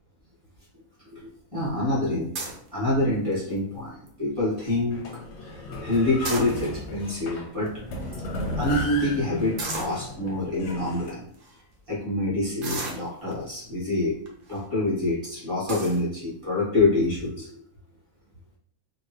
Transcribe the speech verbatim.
Yeah, another in- another interesting point. People think healthy food is expensive, but unhealthy habit cost more in long run. Like medicine, doctors visit, doctor visits, loss of energy, productivity issues.